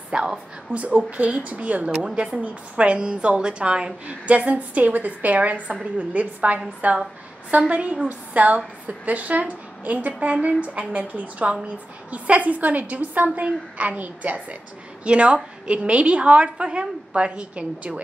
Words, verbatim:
self, who's okay to be alone, doesn't need friends all the time, doesn't stay with his parents, somebody who lives by himself, somebody who's self-sufficient, independent, and mentally strong means he says he's going to do something and he does it. You know, it may be hard for him, but he can do it.